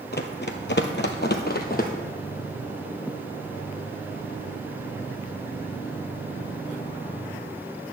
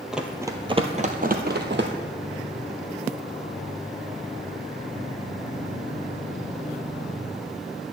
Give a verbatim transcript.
(no speech)